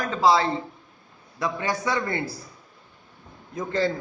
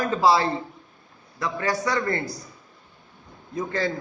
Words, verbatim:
by the pressure winds, you can